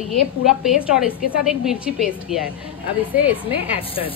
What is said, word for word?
ये पूरा पेस्ट और इसके साथ एक मिर्ची पेस्ट किया है। अब इसे इसमें ऐड कर